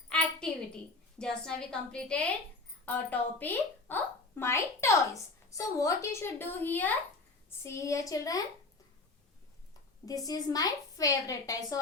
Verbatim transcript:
activity. Just now we completed our topic of my toys. So what you should do here? See here children. This is my favorite toy. So